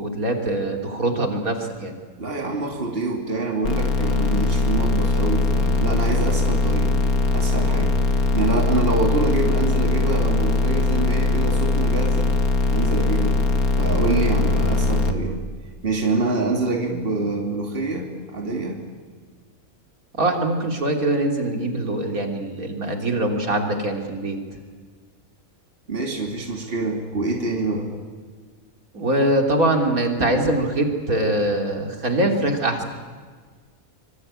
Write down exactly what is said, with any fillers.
وتلاقيها ت- تخرطها بنفسك يعني. لا يا عم، اخرط ايه وبتاع، انا بقول لك ماليش في المطبخ أوي. لا انا عايز اسهل طريقه، اسهل حاجه. يعني انا أنا لو اطول اجيب انزل اجيبها ملوخيه زي ما هي كده سخنه جاهزه، انزل اجيبها. اقول لي على اسهل طريقه. ماشي، يعني انا انزل اجيب آه، ملوخيه عاديه. اه احنا ممكن شوية كده ننزل نجيب ال- يعني ال- المقادير لو مش عندك يعني في البيت. ماشي مفيش مشكله، وايه تاني بقى؟ وطبعا انت عايز ملوخية، آه، خليها فراخ احسن.